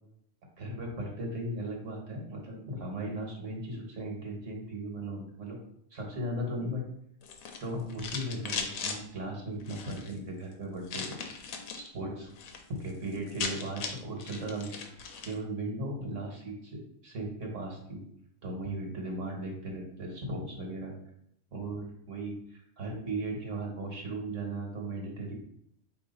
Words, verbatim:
घर में पढ़ते थे ये अलग बात है, मतलब हमारी क्लास में ही सबसे इंटेलिजेंट थी मनोज, मतलब सबसे ज्यादा तो नहीं बट तो उसी में थे वो। हम क्लास में इतना पढ़ते नहीं थे, घर में पढ़ते थे। स्पोर्ट्स के पीरियड के लिए बाहर सपोर्ट चलता था, हम केवल विंडो लास्ट सीट से सेट के पास थी, तो हम वहीं बैठते थे, बाहर देखते रहते थे स्पोर्ट्स वगैरह। और वही हर पीरियड के बाद वॉशरूम जाना तो मैंडेटरी।